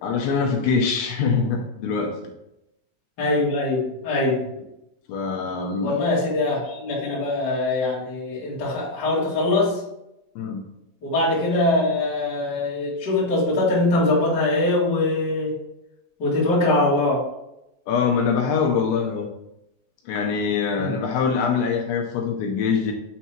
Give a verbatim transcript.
علشان انا في الجيش دلوقتي. ايوه ايوه ايوه. ف والله يا سيدي اقول لك انا بقى، يعني انت خ- حاول تخلص، مم. وبعد كده آه، تشوف التظبيطات اللي انت مظبطها ايه و... وتتوكل على الله. اه، ما انا بحاول والله اهو. يعني انا بحاول اعمل اي حاجه في فتره الجيش دي.